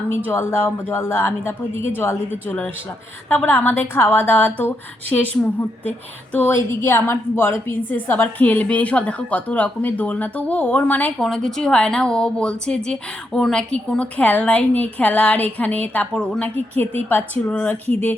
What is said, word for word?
আমি জল দাও জল দাও আমি তারপর এদিকে জল দিতে চলে আসলাম। তারপরে আমাদের খাওয়া দাওয়া তো শেষ মুহূর্তে। তো এদিকে আমার বড় প্রিন্সেস আবার খেলবে সব, দেখো কত রকমের দোলনা। তো ও ওর মানে কোনো কিছুই হয় না, ও বলছে যে ওর নাকি কোনো খেলনাই নেই খেলার এখানে। তারপর ও নাকি খেতেই পাচ্ছিল না, খিদে